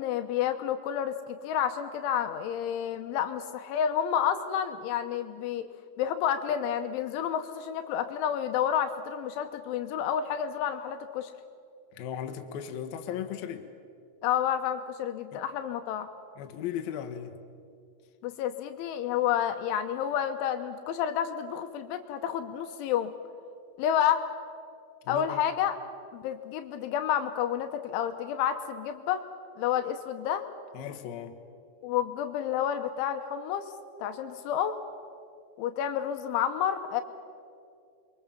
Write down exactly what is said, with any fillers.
بياكلوا كالوريز كتير، عشان كده ع- إيه، لا مش صحيا. هم اصلا يعني بي بيحبوا اكلنا، يعني بينزلوا مخصوص عشان ياكلوا اكلنا ويدوروا على الفطير المشلتت، وينزلوا اول حاجه ينزلوا على محلات الكشري. اه، محلات الكشري ده تعرف تعمل كشري؟ اه بعرف اعمل كشري جدا، احلى من المطاعم. ما تقولي لي كده عليه. بص يا سيدي، هو يعني هو انت الكشري ده عشان تطبخه في البيت هتاخد نص يوم. ليه بقى؟ اول ليه؟ حاجه بتجيب بتجمع مكوناتك الاول، تجيب عدس بجبه اللي هو الاسود ده، عارفه اه. وتجيب اللي هو بتاع الحمص عشان تسلقه، وتعمل رز معمر.